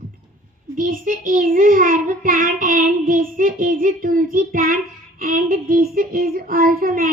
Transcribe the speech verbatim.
This is herb plant and this is tulsi plant and this is also